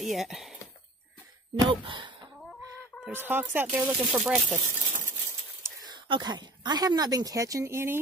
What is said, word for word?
yet. Nope. There's hawks out there looking for breakfast. Okay, I have not been catching any.